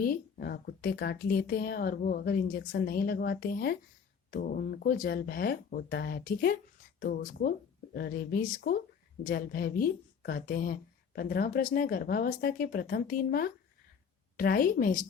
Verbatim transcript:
भी कुत्ते काट लेते हैं और वो अगर इंजेक्शन नहीं लगवाते हैं तो उनको जल भय होता है। ठीक है, तो उसको रेबीज को जल भय भी कहते हैं। पंद्रहवां प्रश्न है, गर्भावस्था के प्रथम तीन माह ट्राइमेस्टर